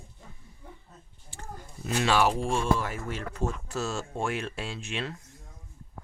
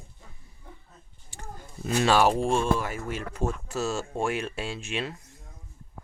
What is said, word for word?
Now uh, I will put uh, oil engine.